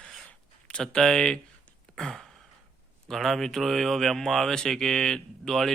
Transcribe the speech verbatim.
છતાંય ઘણા મિત્રો એવા વ્યામમાં આવે છે કે દોડી